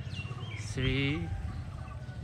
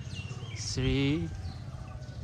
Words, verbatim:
Sweet.